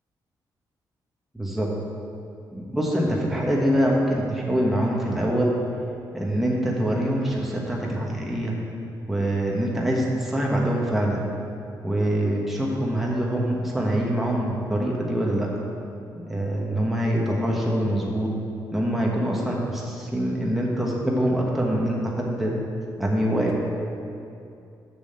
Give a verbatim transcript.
بالضبط. بُص، أنت في الحالة دي بقى ممكن تحاول معاهم في الأول إن أنت تورّيهم الشخصية بتاعتك الحقيقية، وإن أنت عايز تتصاحب عليهم فعلًا، وتشوفهم هل هم أصلًا هييجي معاهم الطريقة دي والّا لأ، آآ إن هم هيطلّعوا الشغل مضبوط، إن هم هيكونوا أصلًا حاسين إن أنت صاحبهم أكتر من إن أنت حد يعني واقف